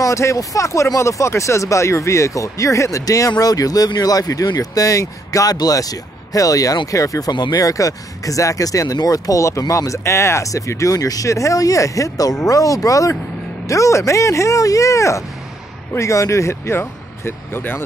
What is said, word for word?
on the table. Fuck what a motherfucker says about your vehicle. You're hitting the damn road, you're living your life, you're doing your thing. God bless you. Hell yeah, I don't care if you're from America, Kazakhstan, the North Pole, up in mama's ass. If you're doing your shit, hell yeah, hit the road, brother. Do it, man, hell yeah. What are you gonna do? Hit, you know, hit, go down the